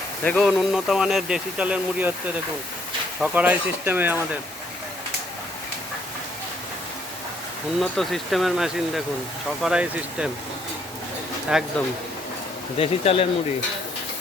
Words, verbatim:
দেখুন উন্নত মানের দেশি চালের মুড়ি হচ্ছে, দেখুন ছকড়াই সিস্টেমে আমাদের উন্নত সিস্টেমের মেশিন, দেখুন ছকড়াই সিস্টেম, একদম দেশি চালের মুড়ি।